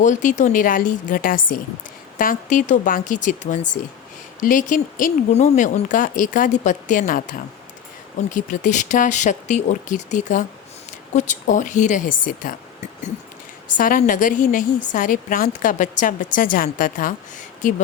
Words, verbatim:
बोलती तो निराली घटा से, ताकती तो बांकी चितवन से, लेकिन इन गुणों में उनका एकाधिपत्य ना था। उनकी प्रतिष्ठा, शक्ति और कीर्ति का कुछ और ही रहस्य था। सारा नगर ही नहीं, सारे प्रांत का बच्चा बच्चा जानता था कि